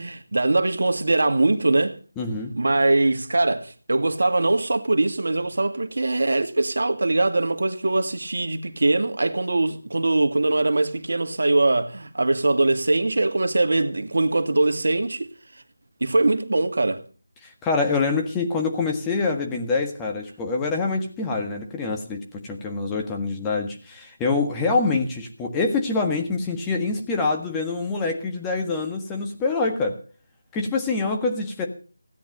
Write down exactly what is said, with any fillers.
Dá- Não dá pra gente considerar muito, né? Uhum. Mas, cara, eu gostava não só por isso, mas eu gostava porque era especial, tá ligado? Era uma coisa que eu assisti de pequeno. Aí quando, quando, quando eu não era mais pequeno, saiu a, a versão adolescente. Aí eu comecei a ver enquanto adolescente. E foi muito bom, cara. Cara, eu lembro que quando eu comecei a ver Ben dez, cara, tipo, eu era realmente pirralho, né? Era criança ali, tipo, eu tinha o quê, meus oito anos de idade. Eu realmente, tipo, efetivamente me sentia inspirado vendo um moleque de dez anos sendo um super-herói, cara. Porque, tipo assim, é uma coisa de